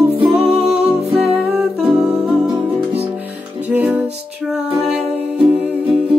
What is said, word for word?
full feathers, just try.